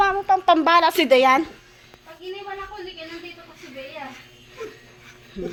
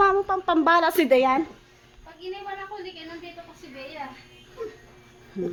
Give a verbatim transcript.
Pang pampambala si Dayan. Pag iniwan ako, hindi ka nandito pa si Bea.